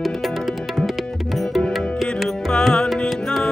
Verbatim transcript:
कृपा निधान